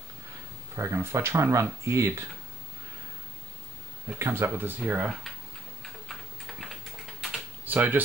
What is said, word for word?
program. If I try and run id, it comes up with a zero. So just